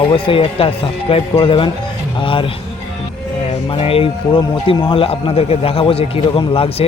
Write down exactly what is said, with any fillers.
অবশ্যই একটা সাবস্ক্রাইব করে দেবেন। আর মানে এই পুরো মতি মহল আপনাদেরকে দেখাবো যে কীরকম লাগছে।